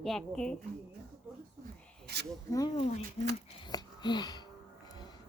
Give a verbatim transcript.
Дякую.